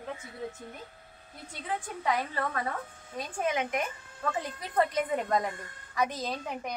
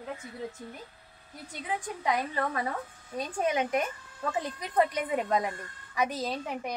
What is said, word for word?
ఇంకా చిగురు వచ్చింది. ఈ చిగురు వచ్చిన టైంలో మనం ఏం చేయాలంటే ఒక లిక్విడ్ ఫర్టిలైజర్ ఇవ్వాలండి. అది ఏంటంటే